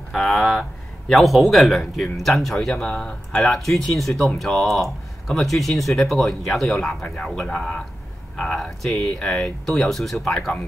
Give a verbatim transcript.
啊，有好嘅良緣唔爭取啫嘛，係啦，朱千雪都唔錯。咁啊，朱千雪咧，不過而家都有男朋友噶啦，啊，即係誒、呃、都有少少拜金